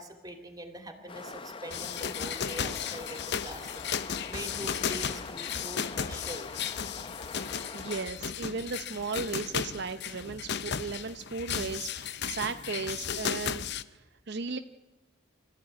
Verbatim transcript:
participating and the happiness of spending the whole day outside of the classroom made those days feel so special. Yes, even the small races like lemon, spo- lemon spoon race, sack race, and relay